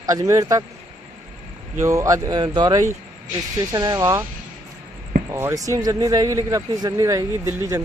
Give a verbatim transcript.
अजमेर तक जो दौरई स्टेशन है वहाँ, और इसी में जर्नी रहेगी, लेकिन अपनी जर्नी रहेगी दिल्ली जंक्शन।